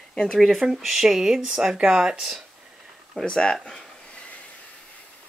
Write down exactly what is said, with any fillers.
in three different shades. I've got, what is that?